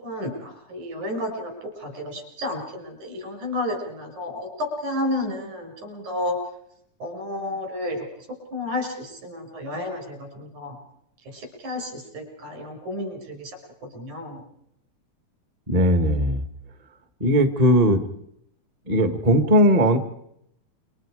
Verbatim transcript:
또한 '아 이 여행 가기가 또 가기가 쉽지 않겠는데.' 이런 생각이 들면서 '어떻게 하면은 좀 더 언어를 이렇게 소통을 할 수 있으면서 여행을 제가 좀 더 이렇게 쉽게 할 수 있을까?' 이런 고민이 들기 시작했거든요. 네네. 이게 그 이게 공통 언